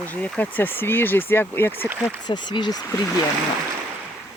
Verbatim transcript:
Боже, яка ця свіжість, як, як яка ця свіжість приємна.